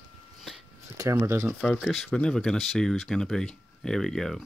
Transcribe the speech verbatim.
If the camera doesn't focus, we're never going to see who's going to be. Here we go.